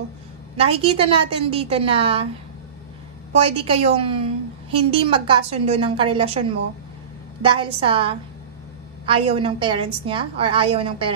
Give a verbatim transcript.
nakikita natin dito na pwede kayong hindi magkasundo ng karelasyon mo dahil sa ayaw ng parents niya or ayaw ng parents